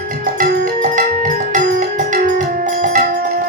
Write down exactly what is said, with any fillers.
(no speech)